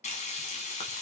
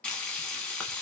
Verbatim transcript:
(no speech)